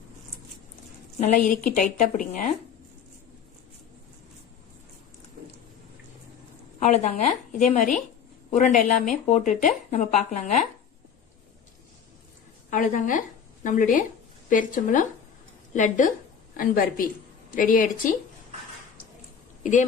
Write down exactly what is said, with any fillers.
நல்லா இறுக்கி டைட்டா பிடிங்க. அவ்வளவுதாங்க. இதே மாதிரி உருண்டை எல்லாமே போட்டுட்டு நம்ம பார்க்கலாங்க. அவ்வளவுதாங்க. நம்மளுடைய பேரிச்சம்பழம் லட்டு அண்ட் பர்பி ரெடி ஆயிடுச்சு. இதே